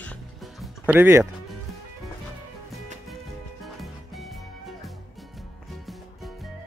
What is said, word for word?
Привет.